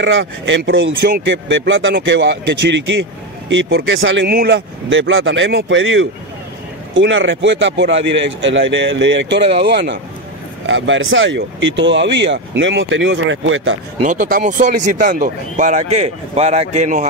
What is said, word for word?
En producción que, de plátano que, que Chiriquí. ¿Y por qué salen mulas de plátano? Hemos pedido una respuesta por la, direct, la, la directora de aduana, Versallo, y todavía no hemos tenido respuesta. Nosotros estamos solicitando, ¿para qué? Para que nos